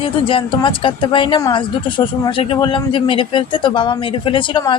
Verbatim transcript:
যেহেতু জ্যান্ত মাছ কাটতে পারি না, মাছ দুটো শ্বশুরমশাইকে বললাম যে মেরে ফেলতে, তো বাবা মেরে ফেলেছিল মাছ